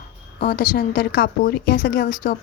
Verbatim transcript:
त्याच्यानंतर कापूर या सगळ्या वस्तू